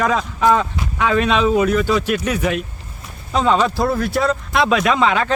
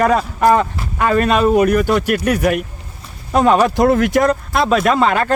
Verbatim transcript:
આવીને આવી ઓળ્યો તો કેટલી જઈ હવે થોડું વિચારો આ બધા મારા